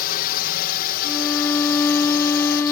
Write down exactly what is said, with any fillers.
(no speech)